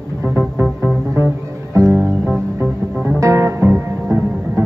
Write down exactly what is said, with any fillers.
(no speech)